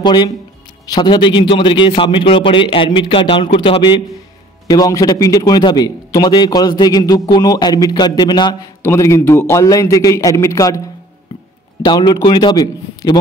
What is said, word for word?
পরে সাথে সাথে কিন্তু আমাদেরকে সাবমিট করার পরে অ্যাডমিট কার্ড ডাউনলোড করতে হবে এবং সেটা প্রিন্টেড করে নিতে হবে। তোমাদের কলেজ থেকে কিন্তু কোনো অ্যাডমিট কার্ড দেবে না, তোমাদের কিন্তু অনলাইন থেকেই অ্যাডমিট কার্ড ডাউনলোড করে নিতে হবে এবং